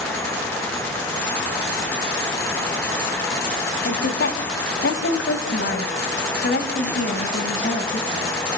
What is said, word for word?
And protect, listen close to life, correct the fear in the